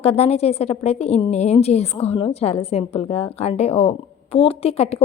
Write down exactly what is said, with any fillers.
ఒకదాన్ని చేసేటప్పుడైతే ఇన్నేం చేసుకోను, చాలా సింపుల్గా అంటే పూర్తి కట్టుకో